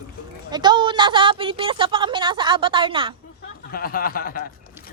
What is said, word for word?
Ikaw, nasa Pilipinas ka pa, kami nasa Avatar na.